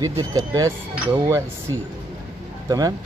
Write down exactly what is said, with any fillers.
بيدي الكباس اللي هو السيل. تمام.